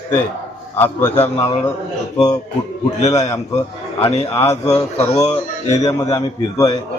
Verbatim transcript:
ते आज प्रचार नारळ फुटलेलं आहे आमचं आणि आज सर्व एरियामध्ये आम्ही फिरतो आहे.